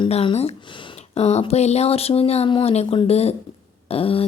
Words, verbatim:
അതുകൊണ്ടാണ്. അപ്പോൾ എല്ലാ വർഷവും ഞാൻ മോനെ കൊണ്ട്